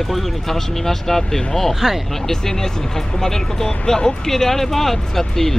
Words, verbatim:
こういう風に楽しみましたっていうのを、はい、あの エスエヌエス に書き込まれることが オーケー であれば使っていい